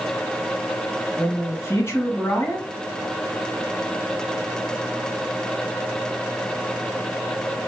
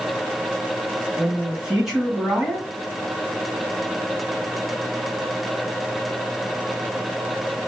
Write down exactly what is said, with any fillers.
The future of Riot?